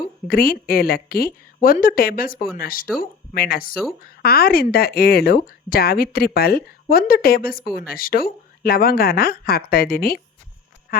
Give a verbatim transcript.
Green ಏಲಕ್ಕಿ, ಒಂದು table ಸ್ಪೂನಷ್ಟು ಮೆಣಸು, ಆರಿಂದ ಏಳು ಜಾವಿತ್ರಿ ಪಲ್, ಒಂದು ಟೇಬಲ್ ಸ್ಪೂನಷ್ಟು ಲವಂಗಾನ ಹಾಕ್ತಾಯಿದ್ದೀನಿ.